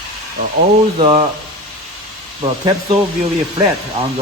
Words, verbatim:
uh, all the uh, capsule will be flat on the